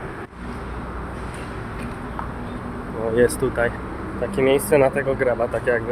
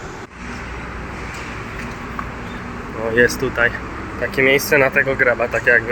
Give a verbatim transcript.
No, jest tutaj takie miejsce na tego graba, tak jakby